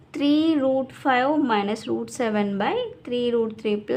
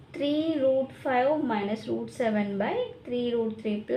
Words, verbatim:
three root five minus root seven by three root three plus